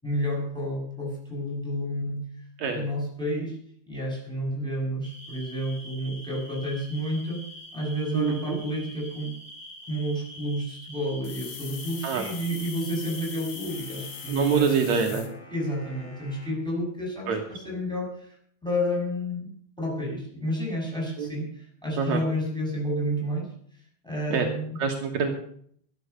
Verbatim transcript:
melhor para o, para o futuro do, do É, nosso país e acho que não devemos, por exemplo, que é o que acontece muito, às vezes olham para a uhum. política como, como os clubes de futebol. Eu sou do clube X Ah, e, e vou ser sempre daquele clube. E acho que não muda de devemos ideia, né? exatamente, temos que ir pelo que achamos que vai Pois. ser melhor para, hum, para o país. Mas sim, acho, acho que sim. Acho que os Aham. jovens deviam se envolver muito mais. É, Hum, porque acho que uma grande